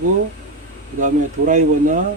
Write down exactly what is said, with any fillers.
그 다음에 드라이버나